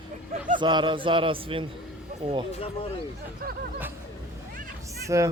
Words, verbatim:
Зараз, зараз він... О! Все